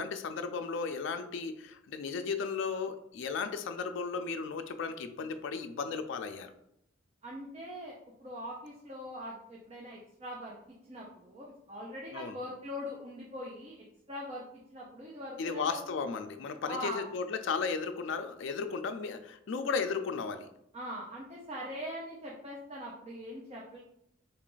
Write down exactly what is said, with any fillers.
అలాంటి సందర్భంలో ఎలాంటి అంటే నిజ జీవితంలో ఎలాంటి సందర్భంలో మీరు నో చెప్పడానికి ఇబ్బంది పడి ఇబ్బందుల పాలయ్యారు? అంటే ఇప్పుడు ఆఫీస్‌లో ఆహ్, ఎప్పుడైనా ఎక్స్‌ట్రా వర్క్ ఇచ్చినప్పుడు ఆల్రెడీ నాకు అవును. వర్క్ లోడ్ ఉండిపోయి ఎక్స్‌ట్రా వర్క్ ఇచ్చినప్పుడు ఇదివరకు ఇది నేను వాస్తవం అండి. మనం పని ఆ! చేసే చోట్ల చాలా ఎదుర్కొన్నారు ఎదుర్కొంటాం. మి నువ్వు కూడా ఎదుర్కొన్నావది. ఆ! అంటే సరే అని చెప్పేస్తాను. అప్పుడు ఏం చెప్పలే